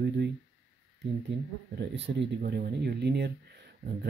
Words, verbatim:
दुई दुई तीन तीन र यसरी यदि गर्यो भने यो लिनियर